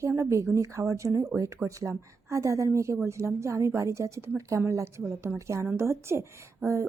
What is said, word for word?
কি আমরা বেগুনি খাওয়ার জন্যই ওয়েট করছিলাম। আর দাদার মেয়েকে বলছিলাম যে আমি বাড়ি যাচ্ছি, তোমার কেমন লাগছে বলো, তোমার কি আনন্দ হচ্ছে?